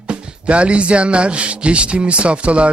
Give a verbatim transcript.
Değerli izleyenler, geçtiğimiz haftalar